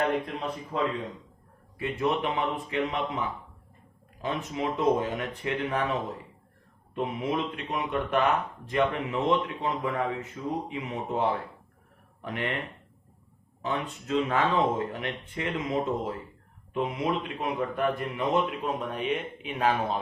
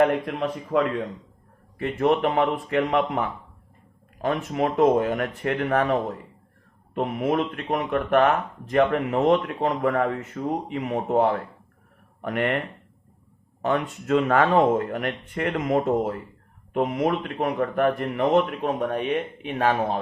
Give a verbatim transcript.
આ લેક્ચરમાં શીખવાડ્યું એમ કે જો તમારું સ્કેલ માપમાં અંશ મોટો હોય અને છેદ નાનો હોય તો મૂળ ત્રિકોણ કરતા જે આપણે નવો ત્રિકોણ બનાવીશું એ મોટો આવે, અને અંશ જો નાનો હોય અને છેદ મોટો હોય તો મૂળ ત્રિકોણ કરતા જે નવો ત્રિકોણ બનાવીએ એ નાનો આવે.